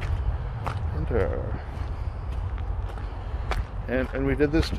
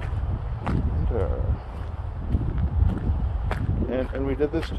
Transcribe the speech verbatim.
Enter. And, and we did this